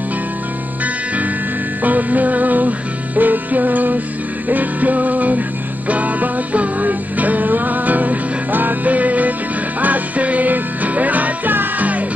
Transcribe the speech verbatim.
Oh no, it goes, it goes, Baba died, and I, I think, I see, and I die.